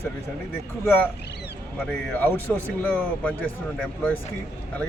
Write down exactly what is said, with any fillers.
Service అండి. ఇది ఎక్కువగా మరి అవుట్ సోర్సింగ్లో పనిచేస్తున్న ఎంప్లాయీస్కి అలాగే